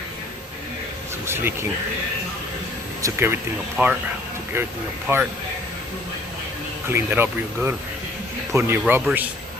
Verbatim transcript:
So it was leaking. Took everything apart. Took everything apart. Cleaned it up real good. Put new rubbers.